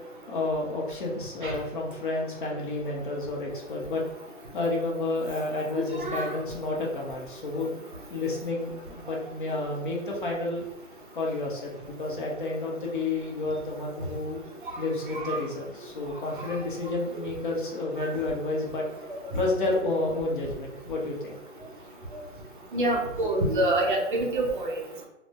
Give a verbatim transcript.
uh, options uh, from friends, family, mentors, or experts. But uh, remember, uh, advice is guidance, not a command. So listening, but uh, make the final call yourself, because at the end of the day, you are the one who lives with the results. So confident decision makers uh, value advice, but trust their own, own judgment. What do you think? Yeah, of course. Uh, I agree with your points.